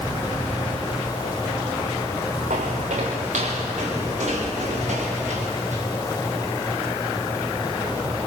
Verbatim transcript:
(no speech)